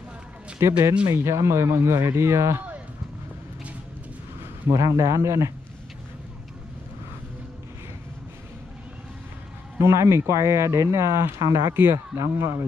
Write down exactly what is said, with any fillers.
Tiếp đến mình sẽ mời mọi người đi uh, một hang đá nữa này. Lúc nãy mình quay đến uh, hang đá kia đang